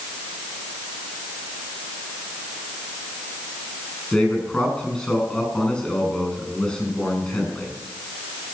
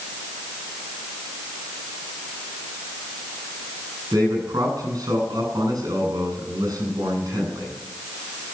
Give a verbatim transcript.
David propped himself up on his elbows and listened more intently.